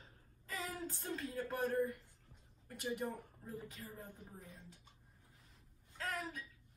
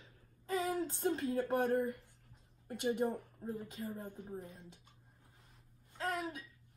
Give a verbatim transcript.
and some peanut butter, which I don't really care about the brand. And